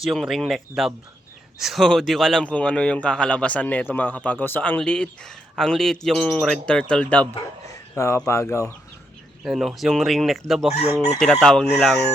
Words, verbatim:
yung ringneck dove. So di ko alam kung ano yung kakalabasan nito mga kapagaw. So ang liit, ang liit yung red turtle dove mga kapagaw. Ano, yung ringneck dove, oh, yung tinatawag nilang